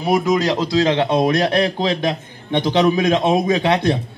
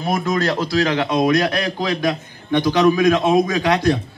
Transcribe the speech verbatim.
mundu uria utwiraga o uria ekwenda na tukarumirira o uguo katia